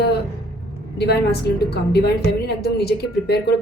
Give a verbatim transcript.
divine masculine to come, divine feminine একদম নিজেকে prepare করে